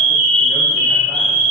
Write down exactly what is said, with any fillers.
Entendeu? Sem gastar.